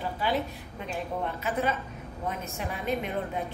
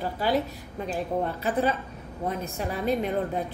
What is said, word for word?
magacayga waa Qadra waan salaamay meel walba